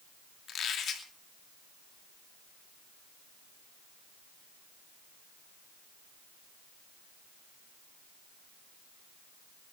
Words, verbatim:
(no speech)